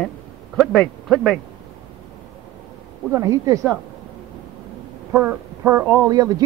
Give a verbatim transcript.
Clickbait, clickbait. We're going to heat this up per per all the other